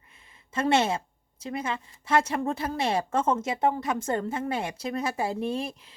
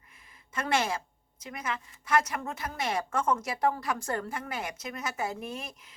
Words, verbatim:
ทั้งแหนบใช่ไหมคะถ้าชำรุดทั้งแหนบก็คงจะต้องทำเสริมทั้งแหนบใช่ไหมคะแต่อันนี้